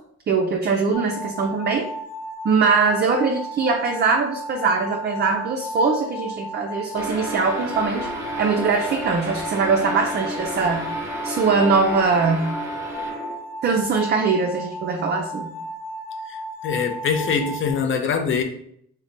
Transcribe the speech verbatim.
que eu, que eu te ajudo nessa questão também. Mas eu acredito que, apesar dos pesares, apesar do esforço que a gente tem que fazer, o esforço inicial, principalmente, é muito gratificante. Eu acho que você vai gostar bastante dessa sua nova transição de carreira, se a gente puder falar assim. É, perfeito, Fernanda, agradeço.